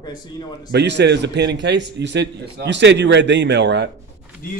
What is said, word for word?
Okay, so you know what? But you said it was a pending case. You said you said you read the email, right?